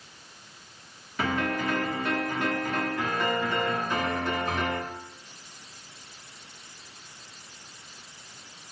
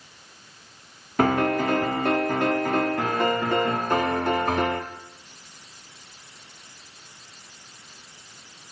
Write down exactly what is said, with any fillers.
(no speech)